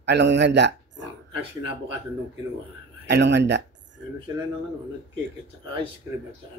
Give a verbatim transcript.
Anong handa? Kasi nabukasan nung kinuha. Anong handa? Ano sila ng ano, nag-cake at saka ice cream at saka